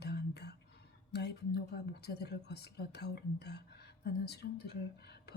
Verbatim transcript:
당한다. 나의 분노가 목자들을 거슬러 타오른다. 나는 수령들을